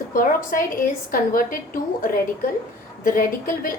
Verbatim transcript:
The peroxide is converted to radical. The radical will